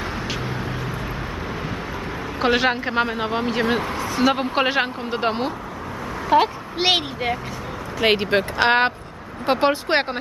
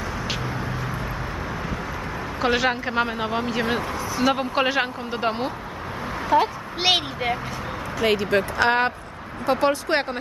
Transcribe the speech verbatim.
Koleżankę mamy nową, idziemy z nową koleżanką do domu. Tak? Ladybug. Ladybug. A po polsku jak ona